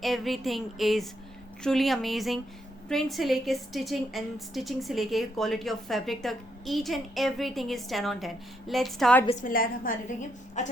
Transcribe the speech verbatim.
Everything is truly amazing. Print से लेके stitching and stitching से लेके क्वालिटी ऑफ फैब्रिक तक each and everything is ten on ten. Let's start. बिस्मिल्लाहिर्रहमानिर्रहीम। अच्छा